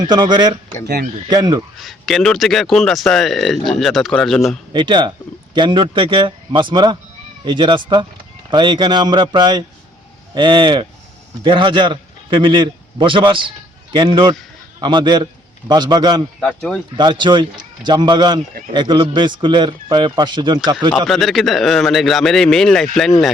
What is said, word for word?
নগরের কেন্দ্র কেন্দ্র থেকে কোন রাস্তায় যাতায়াত করার জন্য? এটা কেন্দ্র থেকে মাছমারা এই যে রাস্তা, প্রায় এখানে আমরা প্রায় দেড় হাজার ফ্যামিলির বসবাস। কেন্দ্র আমাদের বাঁশবাগান, দারচই, জামবাগান, একলব্য স্কুলের প্রায় পাঁচশো জন ছাত্র। আপনাদের কি মানে গ্রামের এই মেইন লাইফলাইন না?